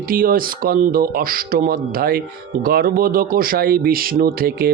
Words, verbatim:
দ্বিতীয় স্কন্ধ অষ্টম অধ্যায়। গর্ভোদকশায়ী বিষ্ণু থেকে